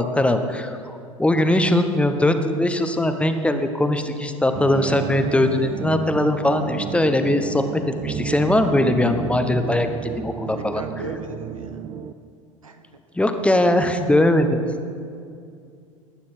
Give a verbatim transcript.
Kral. O günü hiç unutmuyorum. dört beş yıl sonra denk geldik, konuştuk işte, atladım, sen beni dövdün ettin, hatırladım falan demişti. Öyle bir sohbet etmiştik. Senin var mı böyle bir anın, mahallede dayak yediğin, okulda falan? Ben dövmedim ya. Yok ya, dövemedim.